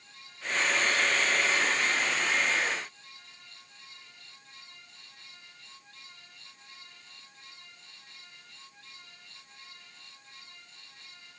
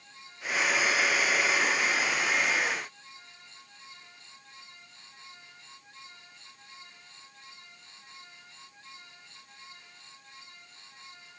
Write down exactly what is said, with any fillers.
(no speech)